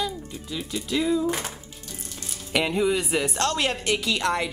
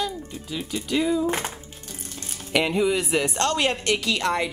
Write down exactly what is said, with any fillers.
Do, do, do, do. And who is this? Oh, we have Icky Eye